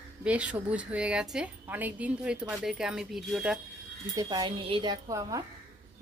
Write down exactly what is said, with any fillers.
বেশ সবুজ হয়ে গেছে। অনেক দিন ধরে তোমাদেরকে আমি ভিডিওটা দিতে পারিনি। এই দেখো আমার